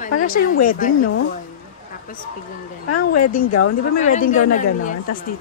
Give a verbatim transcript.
Parang siya yung wedding, no? Tapos biglang ganun. Parang wedding gown. Di ba may wedding gown na gano'n? Tapos dito.